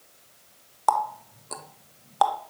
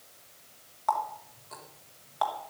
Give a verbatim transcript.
(no speech)